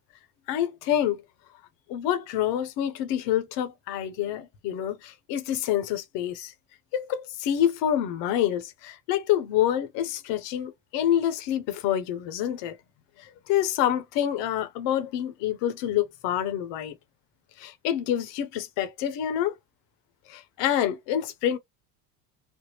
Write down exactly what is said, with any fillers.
I think what draws me to the hilltop idea, you know, is the sense of space. You could see for miles, like the world is stretching endlessly before you, isn't it? There's something uh, about being able to look far and wide. It gives you perspective, you know. And in spring,